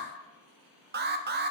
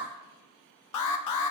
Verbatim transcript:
(no speech)